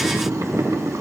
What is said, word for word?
(no speech)